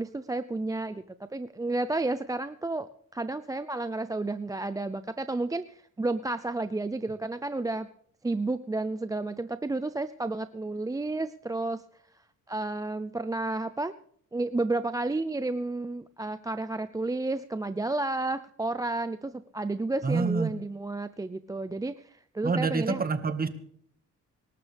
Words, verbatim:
itu saya punya gitu. Tapi nggak tahu ya sekarang tuh kadang saya malah ngerasa udah nggak ada bakatnya atau mungkin belum kasah lagi aja gitu karena kan udah sibuk dan segala macam. Tapi dulu tuh saya suka banget nulis, terus um, pernah apa beberapa kali ngirim uh, karya-karya tulis ke majalah, ke koran, itu ada juga sih ah. yang dulu yang dimuat kayak gitu. Jadi dulu oh, saya dan itu pernah publish